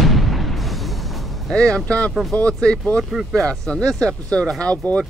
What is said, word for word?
Hey, I'm Tom from Bullet Safe Bulletproof Vests. On this episode of How Bulletproof